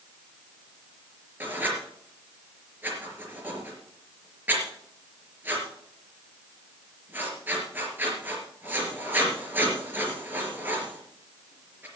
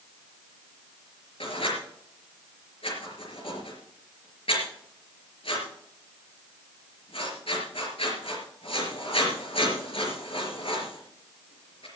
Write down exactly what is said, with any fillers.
(no speech)